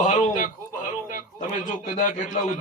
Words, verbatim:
તમે જો કદાચ એટલા